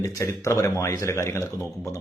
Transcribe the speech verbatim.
ചരിത്രപരമായ ചില കാര്യങ്ങളൊക്കെ നോക്കുമ്പോൾ